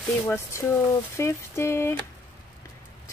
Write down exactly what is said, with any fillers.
It was two fifty,